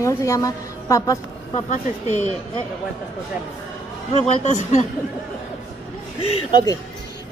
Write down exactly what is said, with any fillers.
Se llama papas, papas este... Eh, revueltas, pues, revueltas. Ok.